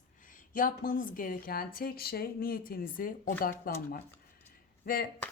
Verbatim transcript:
Yapmanız gereken tek şey niyetinize odaklanmak. Ve